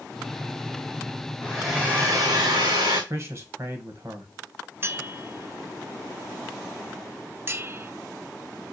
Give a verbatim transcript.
Precious prayed with her.